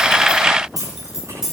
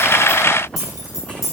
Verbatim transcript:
(no speech)